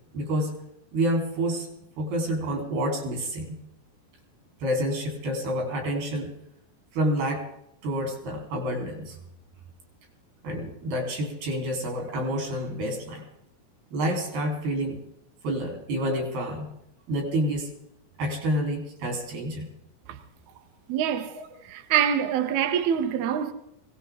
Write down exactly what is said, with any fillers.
because we are fos- focused on what's missing. Presence shifts our attention from lack towards the abundance, and that shift changes our emotional baseline. Life starts feeling fuller, even if uh, nothing is externally has changed. Yes, and uh, gratitude grounds